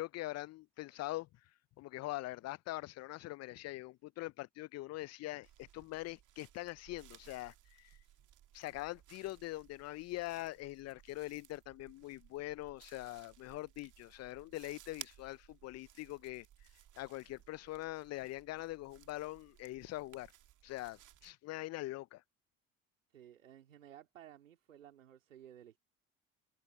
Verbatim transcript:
creo que habrán pensado como que, joda, la verdad hasta Barcelona se lo merecía. Llegó un punto en el partido que uno decía, estos manes, ¿qué están haciendo? O sea, sacaban tiros de donde no había, el arquero del Inter también muy bueno, o sea, mejor dicho, o sea, era un deleite visual futbolístico que a cualquier persona le darían ganas de coger un balón e irse a jugar. O sea, una vaina loca. Sí, en general para mí fue la mejor serie de la historia.